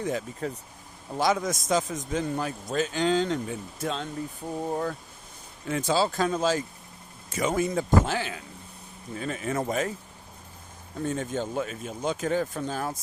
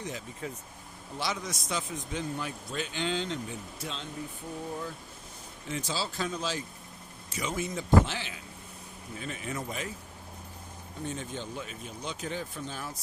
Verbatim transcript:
that because a lot of this stuff has been like written and been done before, and it's all kind of like going to plan in a, in a way. I mean, if you look, if you look at it from the outside.